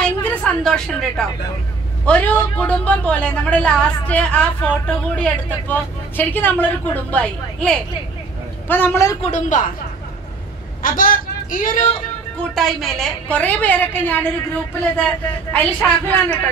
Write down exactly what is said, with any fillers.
ഭയങ്കര സന്തോഷമുണ്ട് കേട്ടോ. ഒരു കുടുംബം പോലെ നമ്മുടെ ലാസ്റ്റ് ആ ഫോട്ടോ കൂടി എടുത്തപ്പോ ശരിക്കും നമ്മളൊരു കുടുംബമായി അല്ലേ? അപ്പൊ നമ്മളൊരു കുടുംബാ. അപ്പൊ ഈ ഒരു കൂട്ടായ്മയില് കുറെ പേരൊക്കെ ഞാനൊരു ഗ്രൂപ്പിൽ ഇത് അതിൽ ഷാഫിയാണ് കേട്ടോ